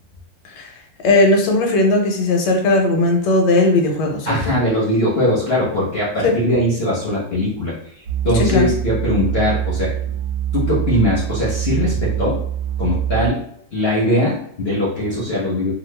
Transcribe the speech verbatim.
Eh, nos estamos refiriendo a que si se acerca al argumento del videojuego, ¿cierto? Ajá, de los videojuegos, claro, porque a partir Sí. de ahí se basó la película. Sí, Entonces, claro. te iba a preguntar, o sea, ¿tú qué opinas? O sea, ¿sí respetó como tal la idea de lo que es, o sea, los video